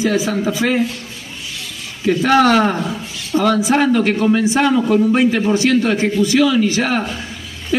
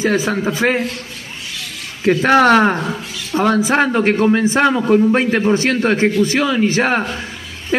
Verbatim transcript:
de Santa Fe, que está avanzando, que comenzamos con un veinte por ciento de ejecución y ya